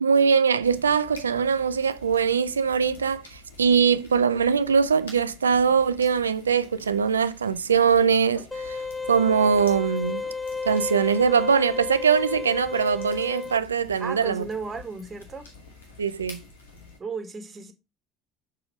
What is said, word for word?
Muy bien, mira, yo estaba escuchando una música buenísima ahorita y por lo menos incluso yo he estado últimamente escuchando nuevas canciones, como canciones de Bad Bunny, a pesar que uno dice que no, pero Bad Bunny es parte de, también Ah, de la con su música. nuevo álbum, ¿cierto? Sí, sí. Uy, sí, sí, sí.